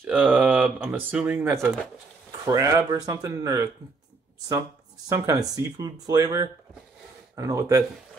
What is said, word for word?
Uh, I'm assuming that's a crab or something, or some some kind of seafood flavor. I don't know what that